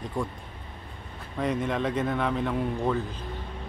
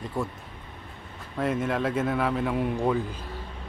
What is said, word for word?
likod. Ngayon nilalagyan na namin ng wall.